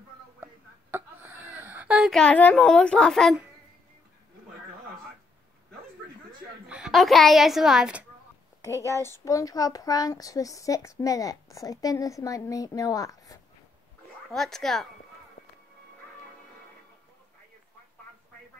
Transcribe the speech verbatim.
Oh, guys, I'm almost laughing. Oh my gosh. That was pretty good, Shaggy. Okay, I survived. Okay, guys, SpongeBob pranks for six minutes. I think this might make me laugh. Let's go.